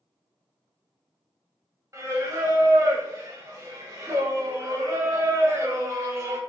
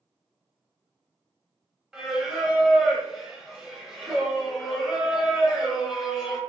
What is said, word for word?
(no speech)